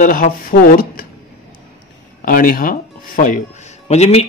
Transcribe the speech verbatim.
तर हा फोर्थ आणि हा फाईव्ह. म्हणजे मी